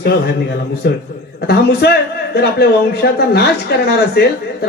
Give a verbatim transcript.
मुसळ बाहेर निघाला, मुसळ. आता हा मुसळ जर आपल्या वंशाचा नाश करणार असेल तर